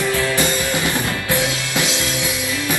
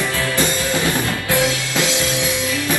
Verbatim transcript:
(no speech)